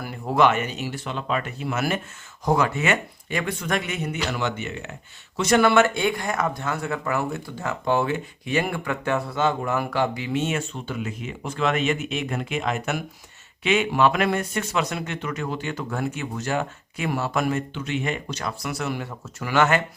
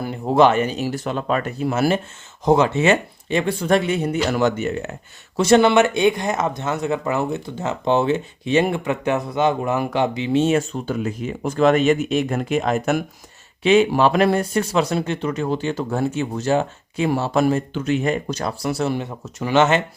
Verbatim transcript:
मान्य होगा, यानी इंग्लिश वाला पार्ट ही मान्य होगा। ठीक है, ये आपकी सुविधा के लिए हिंदी अनुवाद दिया गया है। क्वेश्चन नंबर एक है, आप ध्यान से अगर पढ़ोगे तो ध्यान पाओगे कि यंग प्रत्याशा गुणांक का विमीय सूत्र लिखिए। उसके बाद यदि एक घन के आयतन के मापने में सिक्स परसेंट की त्रुटि होती है तो घन की भुजा के मापन में त्रुटि है। कुछ ऑप्शन है, उनमें से आपको चुनना है।